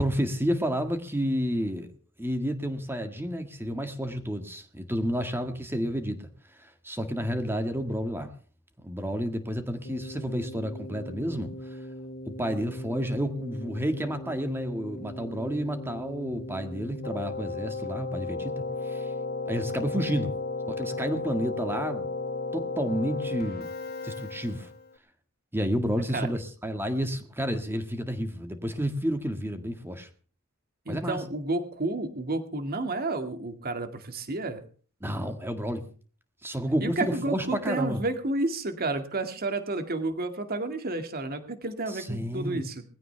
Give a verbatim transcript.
profecia falava que iria ter um Saiyajin, né, que seria o mais forte de todos. E todo mundo achava que seria o Vegeta. Só que na realidade era o Broly lá. O Broly, depois é tanto que, se você for ver a história completa mesmo, o pai dele foge, aí o, o rei quer matar ele, né, matar o Broly e matar o pai dele, que trabalhava com o exército lá, o pai de Vegeta. Aí eles acabam fugindo. Só que eles caem num planeta lá totalmente destrutivo. E aí o Broly se sobressai lá e esse, cara, ele fica terrível. Depois que ele vira o que ele vira, bem forte. Mas então, é o Goku, o Goku não é o, o cara da profecia? Não, é o Broly. Só que o Goku fica forte pra caramba. O que tem a ver com isso, cara? Com a história toda, que o Goku é o protagonista da história, né? O que é que ele tem a ver Sim. com tudo isso?